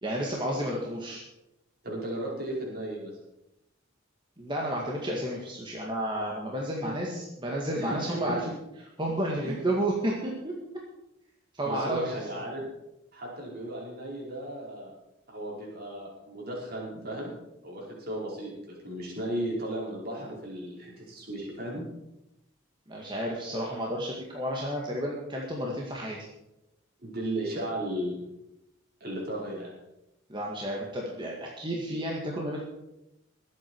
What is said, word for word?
يعني لسه معوزني ما دقتوش. طب انت جربت ايه في الني مثلا؟ لا انا ما اعتمدش اسامي في السوشي، انا لما بنزل مع ناس بنزل مع ناس هم عارفين، هم اللي بيكتبوا. فما بص هو اعرفش. يعني عارف، حتى اللي بيقولوا عليه ني ده هو بيبقى مدخن، فاهم؟ هو واخد سوا بسيط، لكن مش ني طالع من البحر في حتة السويشي، فاهم؟ ما مش عارف الصراحه، ما اقدرش اديك هو عشان انا تقريبا كلته مرتين في حياتي. دي الإشاعة ال- اللي طايرة يعني. لا مش عارف انت ب- يعني اكيد في يعني تاكل منه.